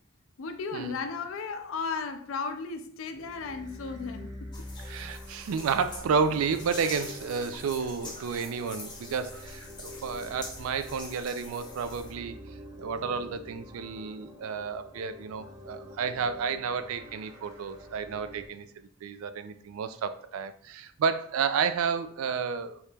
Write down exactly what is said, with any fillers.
Would you run away or proudly stay there and show them? Not proudly, but I can uh, show to anyone because for, at my phone gallery, most probably what are all the things will uh, appear. You know, uh, I have I never take any photos. I never take any selfies or anything most of the time. But uh, I have. Uh,